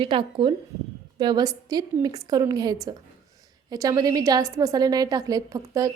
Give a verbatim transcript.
टाकून व्यवस्थित मिक्स करून घ्यायचं. याच्यामध्ये मी जास्त मसाले नाही टाकलेत, फक्त